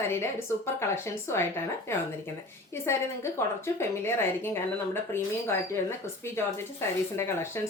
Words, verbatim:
സാരിയുടെ ഒരു സൂപ്പർ കളക്ഷൻസും ആയിട്ടാണ് ഞാൻ വന്നിരിക്കുന്നത്. ഈ സാരി നിങ്ങൾക്ക് കുറച്ച് ഫെമിലിയർ ആയിരിക്കും, കാരണം നമ്മുടെ പ്രീമിയം ക്വാളിറ്റി വരുന്ന ക്രിസ്പി ജോർജറ്റ് സാരീസിൻ്റെ കളക്ഷൻസ്